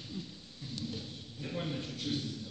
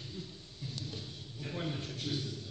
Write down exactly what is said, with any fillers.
Буквально чуть-чуть.